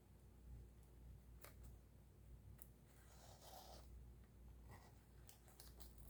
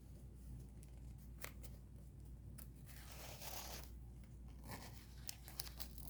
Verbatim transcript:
(no speech)